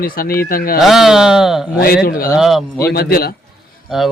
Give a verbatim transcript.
సన్నిహితంగా మధ్యలో